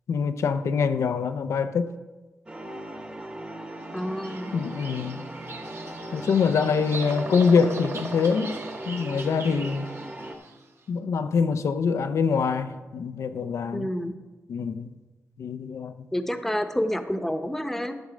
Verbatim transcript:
Nhưng trong cái ngành nhỏ đó là biotech. À. Ừ, ừ. Nói chung là dạo này công việc thì cũng thế. Ngoài ra thì vẫn làm thêm một số dự án bên ngoài việc còn làm. Ừ. Ừ. Thì, Vậy chắc uh, thu nhập cũng ổn quá ha.